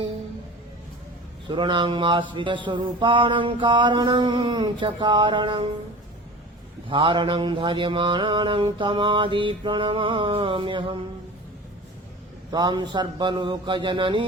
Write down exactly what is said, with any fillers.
सुरणां मास्वितस्वरूपाणां कारणं च कारणं धारणं धार्यमाणानां तमादि प्रणमाम्यहम् त्वां सर्वलोकजननी